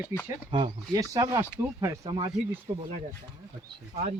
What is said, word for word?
पीछे हाँ। ये सब स्तूप है, समाधि जिसको बोला जाता है। अच्छा। और